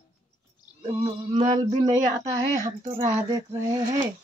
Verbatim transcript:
नल भी नहीं आता है, हम तो राह देख रहे हैं।